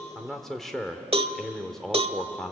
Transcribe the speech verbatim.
I'm not so sure. Avery was all for clown